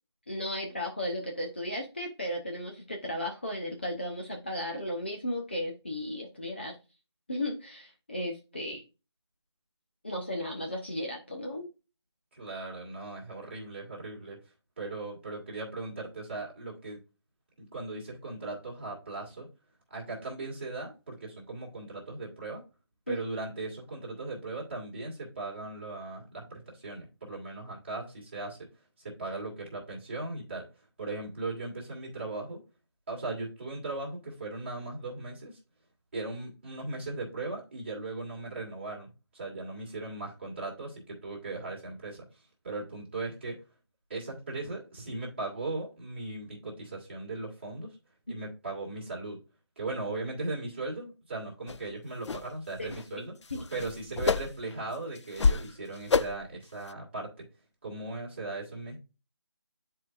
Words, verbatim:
No hay trabajo de lo que tú estudiaste, pero tenemos este trabajo en el cual te vamos a pagar lo mismo que si estuvieras, este, no sé, nada más bachillerato, ¿no? Claro, no, es horrible, es horrible. Pero, pero quería preguntarte, o sea, lo que cuando dices contratos a plazo, acá también se da, porque son como contratos de prueba, pero durante esos contratos de prueba también se pagan la- las prestaciones. Por lo menos acá sí se hace, se paga lo que es la pensión y tal. Por ejemplo, yo empecé mi trabajo, o sea, yo tuve un trabajo que fueron nada más dos meses, eran unos meses de prueba y ya luego no me renovaron. O sea, ya no me hicieron más contratos, así que tuve que dejar esa empresa. Pero el punto es que esa empresa sí me pagó mi, mi cotización de los fondos y me pagó mi salud. Que bueno, obviamente es de mi sueldo, o sea, no es como que ellos me lo pagaron, o sea, es de mi sueldo, pero sí se ve reflejado de que ellos hicieron esa, esa parte. ¿Cómo se da eso en México?